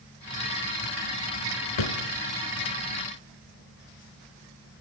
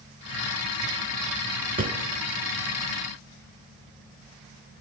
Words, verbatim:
(no speech)